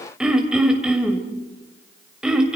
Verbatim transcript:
(no speech)